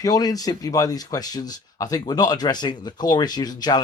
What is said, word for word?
purely and simply by these questions, I think we're not addressing the core issues and challenges